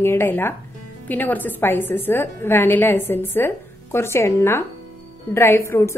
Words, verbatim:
മുരിങ്ങയുടെ ഇല, പിന്നെ കുറച്ച് സ്പൈസസ്, വാനില എസൻസ്, കുറച്ച് എണ്ണ, ഡ്രൈ ഫ്രൂട്ട്സ്